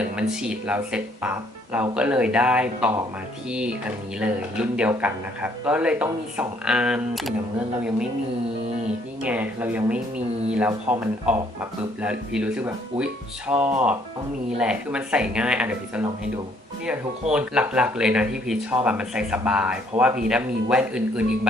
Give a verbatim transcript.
มันฉีดเราเสร็จปั๊บเราก็เลยได้ต่อมาที่อันนี้เลยรุ่นเดียวกันนะครับก็เลยต้องมีสองอันสีน้ำเงินเรายังไม่มีนี่ไงเรายังไม่มีแล้วพอมันออกมาปุ๊บแล้วพี่รู้สึกแบบอุ๊ยชอบต้องมีแหละคือมันใส่ง่ายอ่ะเดี๋ยวพี่จะลองให้ดูเนี่ยทุกคนหลักๆเลยนะที่พี่ชอบแบบมันใส่สบายเพราะว่าพี่ได้มีแว่นอื่นๆอีกใบ